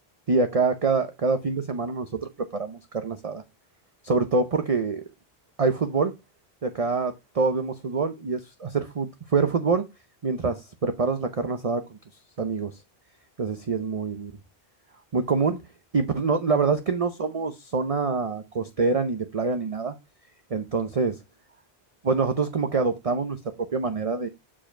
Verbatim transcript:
Sí, acá cada, cada fin de semana nosotros preparamos carne asada. Sobre todo porque hay fútbol y acá todos vemos fútbol y es hacer fut- ver fútbol mientras preparas la carne asada con tus amigos. Entonces sí es muy, muy común. Y pues no, la verdad es que no somos zona costera ni de playa ni nada. Entonces, pues nosotros como que adoptamos nuestra propia manera de,